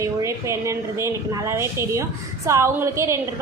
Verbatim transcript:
உழைப்பு என்னன்றது எனக்கு நல்லாவே தெரியும். ஸோ அவங்களுக்கே ரெண்டு ரூபாய்